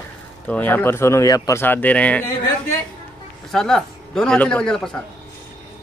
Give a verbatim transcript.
तो यहाँ पर सोनू भैया प्रसाद दे रहे हैं। प्रसाद ला, दोनों हाथ ले प्रसाद।